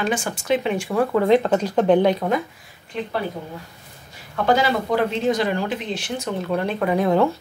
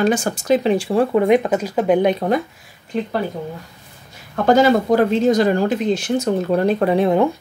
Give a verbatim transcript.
நல்லா சப்ஸ்கிரைப் பண்ணி வச்சுக்கோங்க. கூடவே பக்கத்தில் இருக்க பெல் ஐக்கானை கிளிக் பண்ணிக்கோங்க. அப்போ தான் நம்ம போகிற வீடியோஸோட நோட்டிஃபிகேஷன்ஸ் உங்களுக்கு உடனே உடனே வரும்.